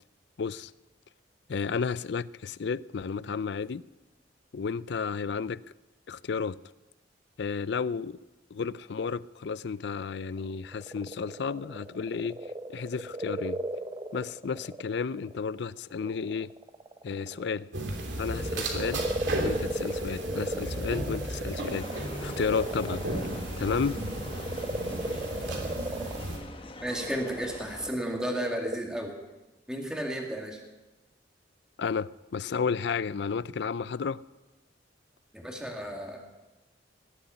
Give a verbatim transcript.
بص، آه، انا هسألك اسئلة معلومات عامة عادي، وانت هيبقى عندك اختيارات. آه، لو غلب حمارك وخلاص انت يعني حاسس ان السؤال صعب، هتقول لي ايه؟ احذف اختيارين. بس نفس الكلام انت برضو هتسألني ايه؟ آه، سؤال. انا هسأل سؤال وانت تسأل سؤال، انا هسأل سؤال وانت تسأل سؤال. اختيارات طبعا. تمام. ماشي فهمتك قشطة، حاسس ان الموضوع ده هيبقى لذيذ قوي. مين فينا اللي يبدأ يا باشا؟ انا بس اول حاجة معلوماتك العامة حاضرة. يا باشا